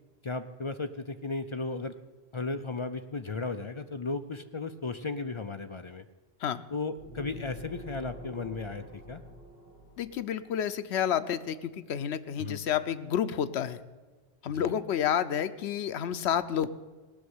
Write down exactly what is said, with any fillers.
कि आप कई बार सोच लेते हैं कि नहीं चलो अगर अगर हमारे बीच में झगड़ा हो जाएगा तो लोग कुछ ना कुछ सोचेंगे भी हमारे बारे में। हाँ। तो कभी ऐसे भी ख़्याल आपके मन में आए थे क्या? देखिए, बिल्कुल ऐसे ख़्याल आते थे क्योंकि कहीं न कहीं हुँ, जैसे आप एक ग्रुप होता है, हम लोगों जी। को याद है कि हम सात लोग